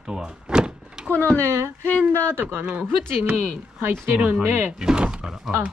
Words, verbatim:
とはこのねフェンダーとかの縁に入ってるんで、入ってますから。あ